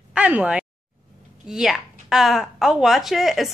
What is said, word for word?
I'm like, yeah, uh, I'll watch it as